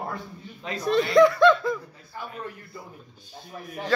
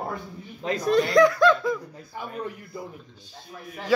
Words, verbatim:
Alvaro, you don't need this.